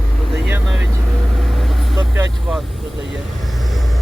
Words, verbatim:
Продає навіть сто п'ять ватт продає.